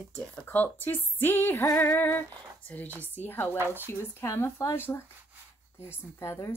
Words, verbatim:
difficult to see her. So did you see how well she was camouflaged? Look, there's some feathers.